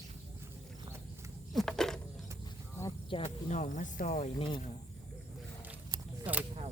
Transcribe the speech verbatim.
มาจากพี่น้องมาซอยนี่มาซอยข้าว